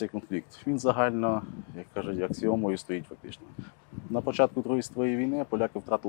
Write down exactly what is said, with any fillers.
цей конфлікт. Він загально, як кажуть, аксіомою стоїть фактично. На початку Другої світової війни поляки втратили